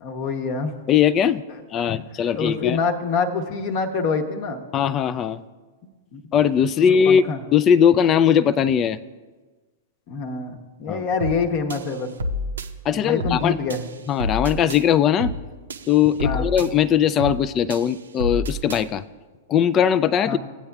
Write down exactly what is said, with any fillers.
वही है। वही है क्या? हाँ चलो तो ठीक उसकी है। नाक नाक उसी की नाक कटवाई थी ना। हाँ हाँ हाँ। और दूसरी, तो पंखा। दूसरी दो का नाम मुझे पता नहीं है। हाँ ये हाँ। यार यही फेमस है बस। अच्छा चल, भाई तुम रावण। जीत गए। हाँ, रावण का जिक्र हुआ ना, तो एक हाँ और मैं तुझे सवाल पूछ लेता हूँ उन- अ, उसके भाई का। कुंभकर्ण पता है तुझे? हाँ